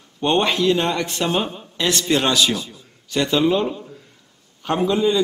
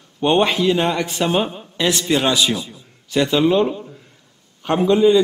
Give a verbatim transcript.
wa wahyina ak sama inspiration seetal loolu xam nga léeg